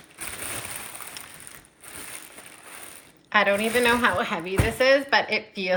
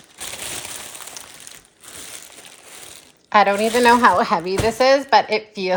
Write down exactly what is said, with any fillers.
I don't even know how heavy this is, but it feels